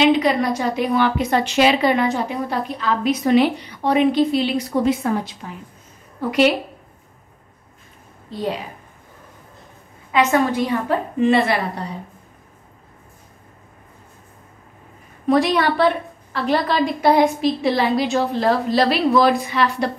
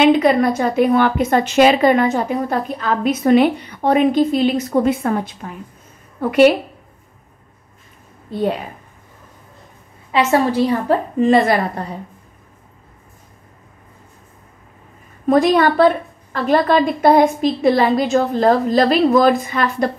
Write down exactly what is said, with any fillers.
And करना चाहते हो, आपके साथ शेयर करना चाहते हो ताकि आप भी सुने और इनकी फीलिंग्स को भी समझ पाएं। ओके, ये ऐसा मुझे यहाँ पर नजर आता है। मुझे यहाँ पर अगला कार्ड दिखता है speak the language of love. Loving words have the